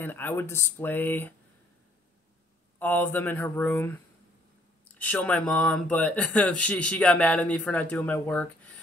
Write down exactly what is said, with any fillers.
and I would display all of them in her room, show my mom, but she, she got mad at me for not doing my work.